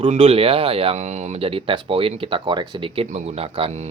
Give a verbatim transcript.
Brundul ya, yang menjadi test point kita korek sedikit menggunakan